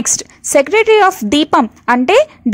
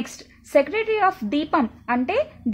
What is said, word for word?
next secretary of దీపం అంటే